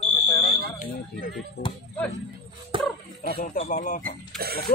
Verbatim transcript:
Ini ditipu. Rasa tak balas.